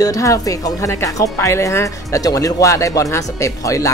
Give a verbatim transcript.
เจอท่าเฟกของธนากะเข้าไปเลยฮะแล้วจังหวะนี้เรียกว่าได้บอลห้าสเต็ปถอยหลัง